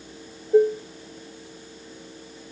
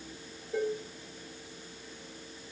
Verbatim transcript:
(no speech)